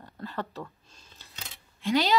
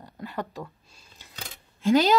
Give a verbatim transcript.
نحطه هنايا.